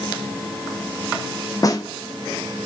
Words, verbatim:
(no speech)